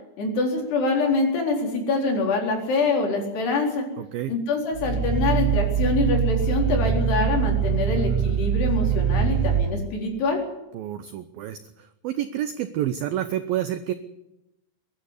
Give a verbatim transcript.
Entonces probablemente necesitas renovar la fe o la esperanza. Ok. Entonces alternar entre acción y reflexión te va a ayudar a mantener el equilibrio emocional y también espiritual. Por supuesto. Oye, ¿crees que priorizar la fe puede hacer que